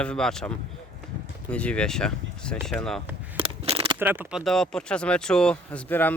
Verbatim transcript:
Wybaczam, nie dziwię się, w sensie no. Trochę popadało podczas meczu, zbieram